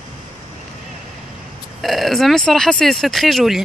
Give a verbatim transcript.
زعما الصراحه سي سي تري جولي.